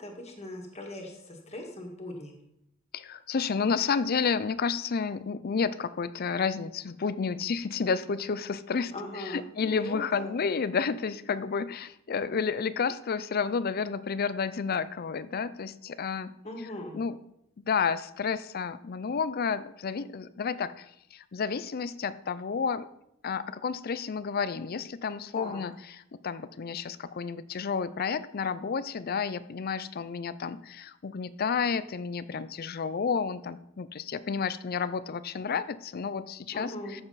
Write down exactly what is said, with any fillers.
ты обычно справляешься со стрессом в будни? Слушай, ну на самом деле, мне кажется, н- нет какой-то разницы в будни у те- у тебя случился стресс Ага, или в ну да. выходные, да, то есть как бы э, ле- лекарства все равно, наверное, примерно одинаковые, да, то есть, а, Мгм. ну, да, стресса много, в зави- э, давай так, в зависимости от того, а, о каком стрессе мы говорим. Если там условно, Так. ну там вот у меня сейчас какой-нибудь тяжелый проект на работе, да, и я понимаю, что он меня там угнетает, и мне прям тяжело, он там, ну, то есть я понимаю, что мне работа вообще нравится, но вот сейчас Мгм.